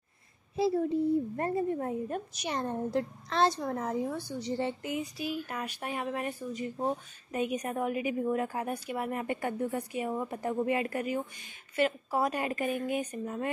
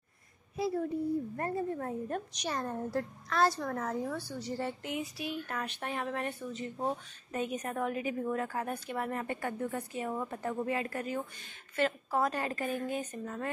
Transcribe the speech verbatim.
Hey Gudi, welcome to my YouTube channel. तो आज मैं बना रही हूँ सूजी का एक टेस्टी नाश्ता। यहाँ पे मैंने सूजी को दही के साथ ऑलरेडी भिगो रखा था। इसके बाद मैं यहाँ पे कद्दूकस किया हुआ पत्ता गोभी ऐड कर रही हूँ। फिर कॉर्न ऐड करेंगे, शिमला मिर्च,